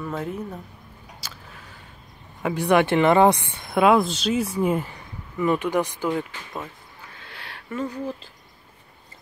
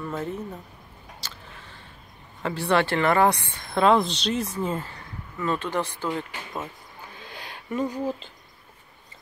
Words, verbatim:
Марина. Обязательно раз, раз в жизни, но туда стоит попасть. Ну вот.